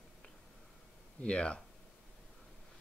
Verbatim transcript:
Yeah.